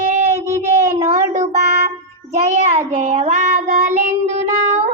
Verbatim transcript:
ನೋಡು ಬಾ ಜಯ ಜಯವಾಗಲೆಂದು ನಾವು